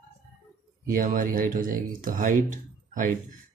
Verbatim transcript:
ये हमारी हाइट हो जाएगी। तो हाइट हाइट